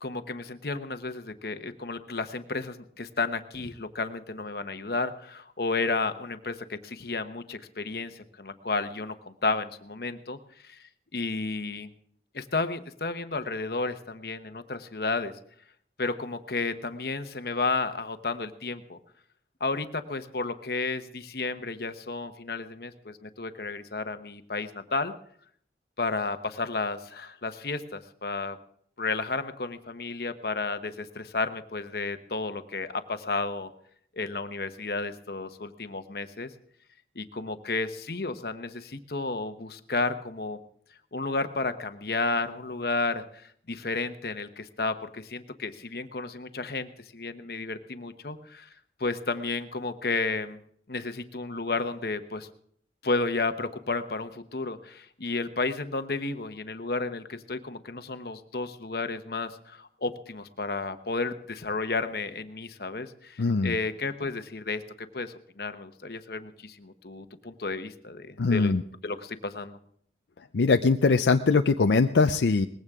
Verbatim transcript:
como que me sentí algunas veces de que, eh, como las empresas que están aquí localmente no me van a ayudar, o era una empresa que exigía mucha experiencia con la cual yo no contaba en su momento. Y estaba vi estaba viendo alrededores también en otras ciudades, pero como que también se me va agotando el tiempo. Ahorita, pues, por lo que es diciembre, ya son finales de mes, pues, me tuve que regresar a mi país natal para pasar las las fiestas, para relajarme con mi familia, para desestresarme, pues, de todo lo que ha pasado en la universidad estos últimos meses. Y como que sí, o sea, necesito buscar como un lugar para cambiar, un lugar diferente en el que estaba, porque siento que si bien conocí mucha gente, si bien me divertí mucho, pues también como que necesito un lugar donde, pues, puedo ya preocuparme para un futuro. Y el país en donde vivo y en el lugar en el que estoy, como que no son los dos lugares más óptimos para poder desarrollarme en mí, ¿sabes? Mm, Eh, ¿qué me puedes decir de esto? ¿Qué puedes opinar? Me gustaría saber muchísimo tu tu punto de vista de de lo mm. de lo que estoy pasando. Mira, qué interesante lo que comentas y